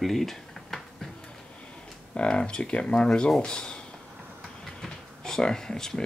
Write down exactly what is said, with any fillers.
bleed uh, to get my results. So let's move